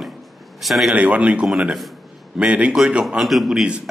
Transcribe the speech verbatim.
sénégalais yi war nañ ko mën a def mais dañ koy jox entreprise